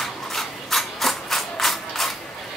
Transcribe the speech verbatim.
(no speech)